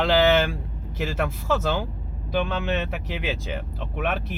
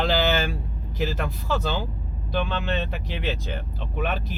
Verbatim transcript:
ale kiedy tam wchodzą, to mamy takie, wiecie, okularki